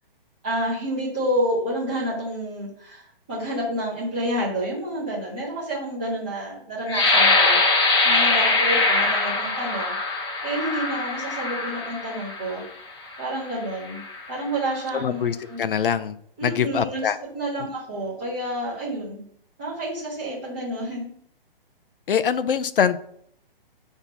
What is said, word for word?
Ah, hindi 'to walang gana 'tong maghanap ng empleyado, yung mga gano'n. Meron kasi akong gano'n na naranasan, eh, na nag-a-apply ako, marami akong tanong, eh, hindi na nasasagot yung mga tanong ko, parang gano'n. Parang wala So, siyang nabwisit ka na lang, nag-give up mm, ka? nag-stop na lang ako kaya ayun, nakakainis kasi, eh, 'pag gano'n. Eh, ano ba yung stand